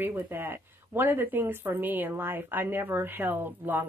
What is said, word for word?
With that, one of the things for me in life, I never held long